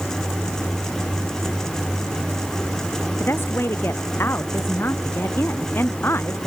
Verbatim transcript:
The best way to get out is not to get in, and I've